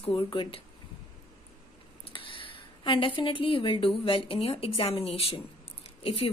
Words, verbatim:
score good. And definitely you will do well in your examination. If you